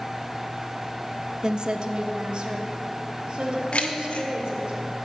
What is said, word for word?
then said to me warmly, "Sir, so the whole experience of